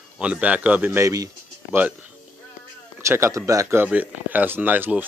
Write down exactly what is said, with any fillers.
on the back of it maybe, but check out the back of it. Has a nice little